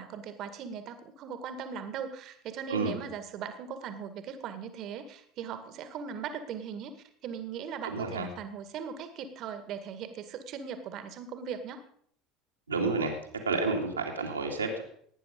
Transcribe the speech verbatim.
còn cái quá trình người ta cũng không có quan tâm lắm đâu. Thế cho nên nếu Ừm, mà giả sử bạn không có phản hồi về kết quả như thế ấy, thì họ cũng sẽ không nắm bắt được tình hình ấy. Thì mình nghĩ là bạn đúng có rồi thể là ha. phản hồi sếp một cách kịp thời để thể hiện cái sự chuyên nghiệp của bạn ở trong công việc nhá. Đúng rồi nè, chắc có lẽ mình phải phản hồi sếp